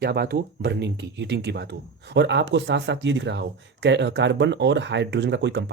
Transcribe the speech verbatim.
क्या बात हो, बर्निंग की, हीटिंग की बात हो, और आपको साथ साथ ये दिख रहा हो कार्बन और हाइड्रोजन का कोई कंपाउंड